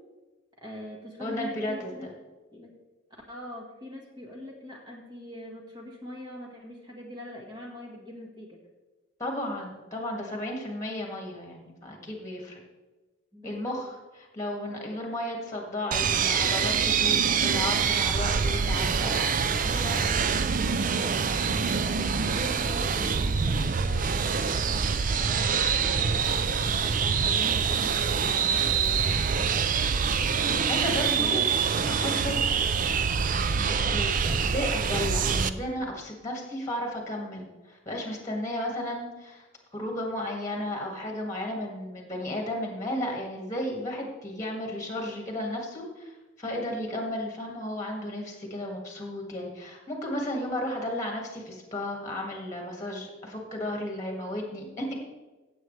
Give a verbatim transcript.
آآ قلنا تشربي البيلاتس ده. آه، في ناس بيقول لِك لأ أنتِ ما تشربيش مَيّة، ما تعمليش الحاجات دي، لا، لا، لأ، يا جماعة المَيّة بتجيب نتيجة. طبعا طبعا، ده سبعين في المية مية يعني، فأكيد بيفرق. بالضبط. المخ لو من غير مية تصدعي، العضلات تبوظ، العظم العضلي يتعب. ازاي انا ابسط نفسي فاعرف اكمل، مبقاش مستنيه مثلا خروجه معينه او حاجه معينه من من بني ادم من ما، لا يعني ازاي الواحد يعمل ريشارج كده لنفسه فيقدر يكمل، فاهمه هو عنده نفس كده ومبسوط يعني. ممكن مثلا يوم اروح ادلع نفسي في سبا، اعمل مساج، افك ظهري اللي هيموتني